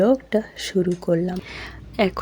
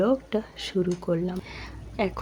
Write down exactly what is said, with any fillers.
ব্লগটা শুরু করলাম। এখন